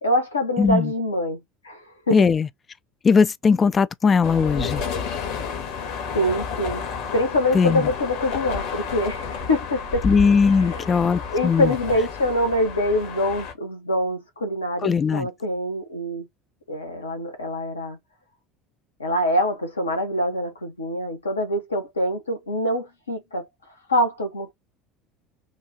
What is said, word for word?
Eu acho que a habilidade Hum. de mãe. É. E você tem contato com ela hoje? Sim, sim. Principalmente quando eu Tem. decido cozinhar, porque Sim, que ótimo. infelizmente eu não herdei os dons os dons culinários que ela Culinários. tem e, eh, ela não ela era ela é uma pessoa maravilhosa na cozinha e toda vez que eu tento, não fica, falta alguma